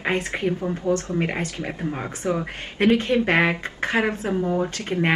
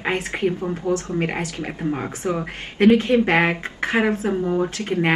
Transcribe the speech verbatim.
ice cream from Paul's Homemade Ice Cream at the Mark. So then we came back, cut up some more chicken